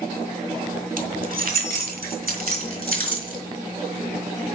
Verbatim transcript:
(no speech)